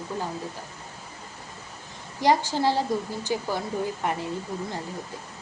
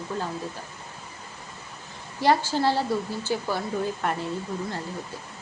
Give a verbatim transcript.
कुंकू लावून देतात. या क्षणाला दोघींचे पण डोळे पाण्याने भरून आले होते.